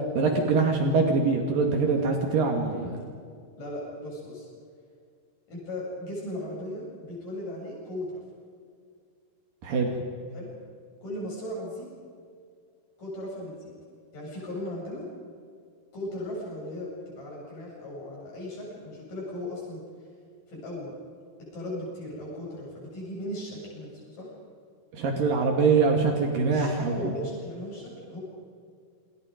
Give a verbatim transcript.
بركب جناح عشان بجري بيه. قلت له انت كده انت عايز تطير على لا لا بص بص انت جسم العربيه بيتولد عليه قوه رفع. حلو حلو. كل ما السرعه بتزيد قوه الرفع بتزيد. يعني في قانون عندنا قوه الرفع اللي هي بتبقى على الجناح او على اي شكل. مش قلت لك هو اصلا في الاول الطيارات بتطير او قوه الرفع بتيجي من الشكل نفسه صح؟ شكل العربيه او شكل الجناح او مش الشكل هو